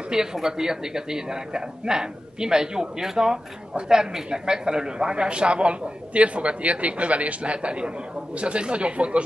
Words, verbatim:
térfogati értéket érjenek el. Nem. Íme egy jó példa, a terméknek megfelelő vágásával térfogati értéknövelést lehet elérni. És ez egy nagyon fontos